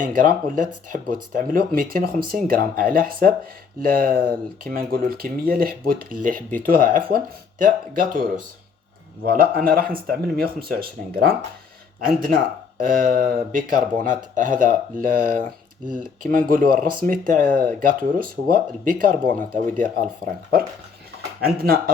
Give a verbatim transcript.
غرام ولا تحبوا تستعملوا مئتين وخمسين غرام على حساب كيما نقولوا الكميه اللي حبوت اللي حبيتوها عفوا تاع غاتوروس. فوالا انا راح نستعمل مئة وخمسة وعشرين غرام. عندنا آه بيكربونات، هذا كيما نقولوا الرسمي تاع غاتوروس هو البيكربونات او يدير ألف فرانك برك. عندنا